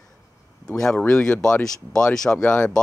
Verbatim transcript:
We have a really good body, sh body shop guy.